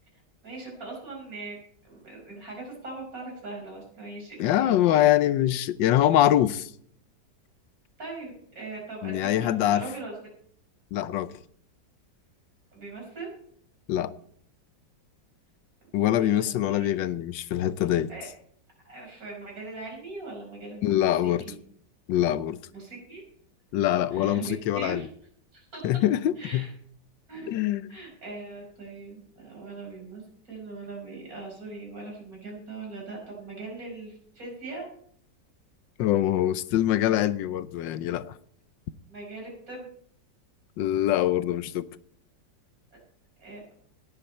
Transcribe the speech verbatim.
ماشي، انت اصلا الحاجات الصعبة بتاعتك سهلة، بس ماشي يا اوكي. هو يعني مش يعني هو معروف. طيب آه طب يعني اي حد اسمه راجل عارف. ولا ست؟ لا راجل. بيمثل؟ لا، ولا بيمثل ولا بيغني. بيغني، مش في الحتة ديت. آه في المجال العلمي ولا المجال لا برضه. الموسيقي؟ لا برضه. موسيقي؟ لا لا، ولا موسيقي ولا علمي. بكتير. آه طيب ولا بيمثل ولا بي آه سوري، ولا في المجال ده ولا ده، طب مجال الفيزياء؟ هو هو ستيل مجال علمي برضه يعني، لا. مجال الطب؟ لا برضه مش طب. آه